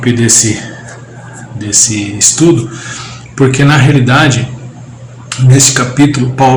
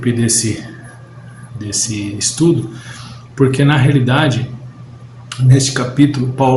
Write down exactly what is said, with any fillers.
desse, desse estudo, porque na realidade, nesse capítulo, Paulo